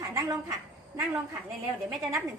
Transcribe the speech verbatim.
ค่ะนั่งลงค่ะนั่งลงค่ะเร็วๆเดี๋ยวแม่จะนับหนึ่ง